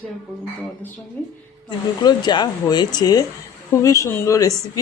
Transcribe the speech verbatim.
Share করুন তোমাদের সঙ্গে। এগুলো যা হয়েছে খুবই সুন্দর রেসিপি।